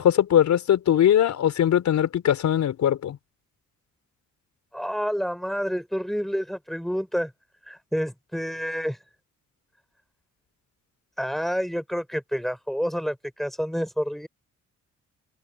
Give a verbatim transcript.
¿Joso por el resto de tu vida o siempre tener picazón en el cuerpo? Ah, la madre, está horrible esa pregunta. Este, ay, yo creo que pegajoso, la picazón es horrible.